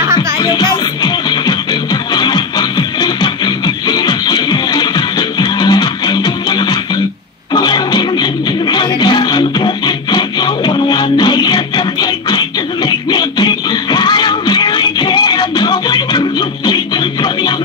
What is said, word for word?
Nakakaliw guys.